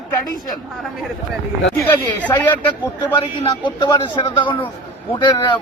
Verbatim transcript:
Tradition. ঠিক আছে, এসআইআরটা করতে পারে কি না করতে পারে সেটা তো এখন কোর্টের